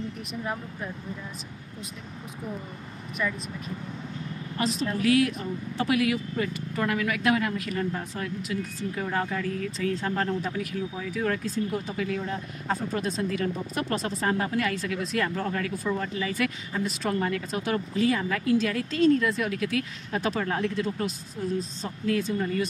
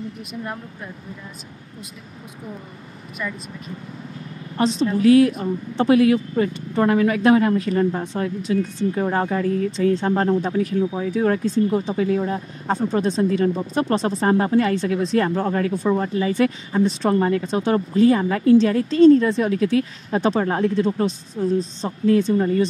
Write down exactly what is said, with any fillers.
communication राम्रो कुराहरू भइरहेछ कसले कसको स्ट्राटेजीमा खेल्ने अझ जस्तो भोलि तपाईँले यो टुर्नामेन्टमा एकदमै राम्रो खेल्नु भएको छ जुन किसिमको एउटा अगाडि चाहिँ साम्बा नहुँदा पनि खेल्नु पऱ्यो त्यो एउटा किसिमको तपाईँले एउटा आफ्नो प्रदर्शन दिइरहनु भएको छ प्लस अब साम्बा पनि आइसकेपछि हाम्रो अगाडिको फरवर्डलाई चाहिँ हामीले स्ट्रङ मानेका छौँ तर भोलि हामीलाई इन्डियाले त्यहीँनिर चाहिँ अलिकति तपाईँहरूलाई अलिकति रोक्न सक्ने चाहिँ उनीहरूले